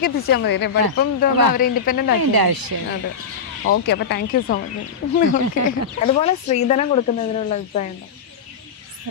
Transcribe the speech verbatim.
എത്തിച്ചാൽ മതി അല്ലേ? പഠിപ്പം അവരെ ഇൻഡിപെൻഡന്റ് ആക്കി ആവശ്യം. അതെ, ഓക്കെ. അപ്പൊ thank you so much. Okay. അതുപോലെ സ്ത്രീധനം കൊടുക്കുന്നതിനുള്ള അഭിപ്രായം ഉണ്ടോ?